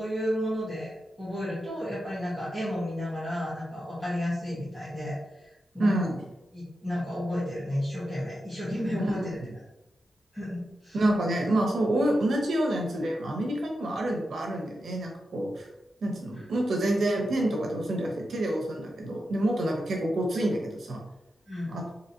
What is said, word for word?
そういうもので覚えると、やっぱりなんか絵も見ながら、なんかわかりやすいみたいで、まあ、いなんか覚えてるね、一生懸命。一生懸命覚えてるってな。うん。なんかね、まあそう、お同じようなやつで、まあアメリカにもあるのがあるんだよね。なんかこう、なんつうの、もっと全然ペンとかで押すんじゃなくて手で押すんだけど、で、もっとなんか結構ごついんだけどさ、うん。あ